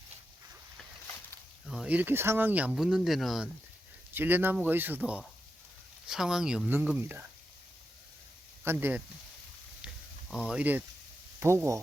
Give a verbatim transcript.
어, 이렇게 상황이 안 붙는 데는 찔레나무가 있어도 상황이 없는 겁니다. 근데 어, 이래 보고